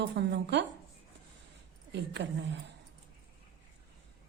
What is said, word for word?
फंदों का एक करना है।